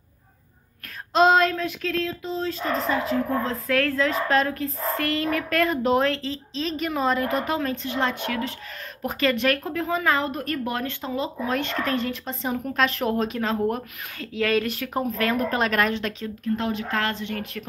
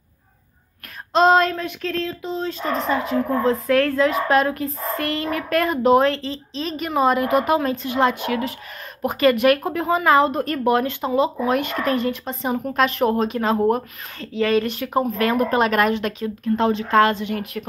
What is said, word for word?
Oi, meus queridos, tudo certinho com vocês? Eu espero que sim, me perdoem e ignorem totalmente esses latidos, porque Jacob, Ronaldo e Bonnie estão loucões, que tem gente passeando com um cachorro aqui na rua, e aí eles ficam vendo pela grade daqui do quintal de casa, gente, ficam